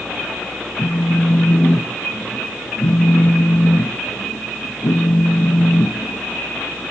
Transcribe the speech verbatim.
(no speech)